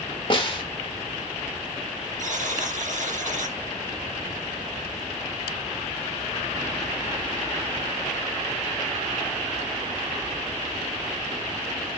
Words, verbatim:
(no speech)